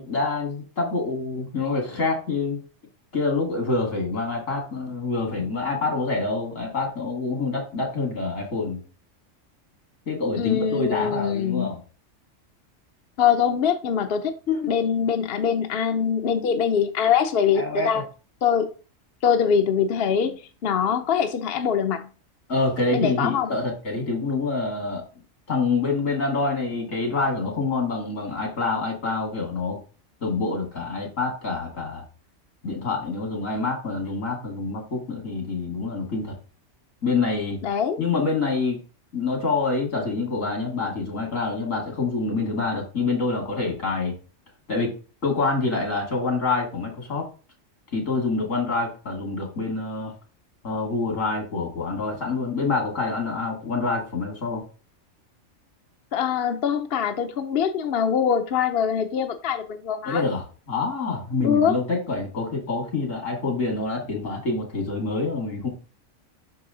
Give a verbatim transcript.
đa tác vụ những việc khác như kia, lúc vừa phải mang iPad, vừa phải mang iPad có rẻ đâu, iPad nó cũng đắt đắt hơn cả iPhone. Thế cậu phải tính gấp đôi giá vào đúng Ừm, không? thôi tôi không biết, nhưng mà tôi thích bên bên à, bên an bên gì bên gì iOS, bởi vì thực ra iOS. tôi tôi tại vì tại vì tôi thấy nó có hệ sinh thái Apple liền mạch. Ờ cái đấy Bên đấy thì có thì không? sợ thật, cái đấy thì cũng đúng là thằng bên bên Android này cái drive của nó không ngon bằng bằng iCloud. iCloud kiểu nó đồng bộ được cả iPad cả cả điện thoại, nếu mà dùng iMac và dùng Mac và dùng MacBook nữa thì thì đúng là nó kinh thật. Bên này Đấy. nhưng mà bên này nó cho ấy, giả sử như của bà nhé, bà chỉ dùng iCloud nhưng bà sẽ không dùng được bên thứ ba được, nhưng bên tôi là có thể cài, tại vì cơ quan thì lại là cho OneDrive của Microsoft, thì tôi dùng được OneDrive và dùng được bên ờ, ờ, Google Drive của của Android sẵn luôn. Bên bà có cài An- à, OneDrive của Microsoft không? À, tôi không cài, tôi không biết, nhưng mà Google Drive này kia vẫn cài được bình thường Thế mà. được à? À, mình Ừ. lâu tech rồi, có khi có khi là iPhone biển nó đã tiến hóa thành một thế giới mới mà mình không